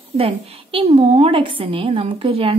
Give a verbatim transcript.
then ഈ mode എക്സിനെ നമുക്ക്